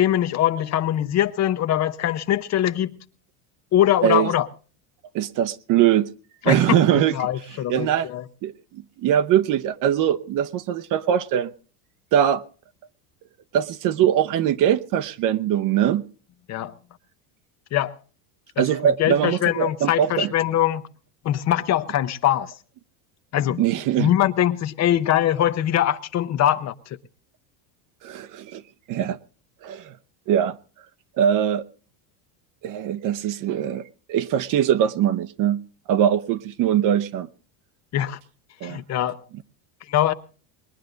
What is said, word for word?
Systeme nicht ordentlich harmonisiert sind oder weil es keine Schnittstelle gibt oder, oder, Ey, oder. Ist das blöd. ja, ja, nein, ja, wirklich. Also das muss man sich mal vorstellen. Da, das ist ja so auch eine Geldverschwendung, ne? Ja. Ja. Also Geldverschwendung, Zeitverschwendung und es macht ja auch keinen Spaß. Also nee. Niemand denkt sich, ey geil, heute wieder acht Stunden Daten abtippen. Ja. Ja. Äh, das ist, äh, ich verstehe so etwas immer nicht, ne? Aber auch wirklich nur in Deutschland. Ja. Ja. Ja. Genau.